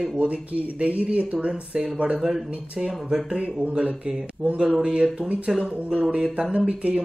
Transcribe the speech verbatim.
ஒதுக்கி தைரியத்துடன் செயல்படுங்கள். நிச்சயம் வெற்றி உங்களுக்கே. உங்களுடைய துணிச்சலும் உங்களுடைய தன்னம்பிக்கையும்